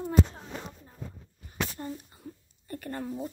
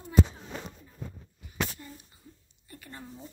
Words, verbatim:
Met een afname. Zijn ik naar mot.